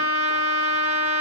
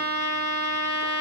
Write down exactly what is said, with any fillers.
(no speech)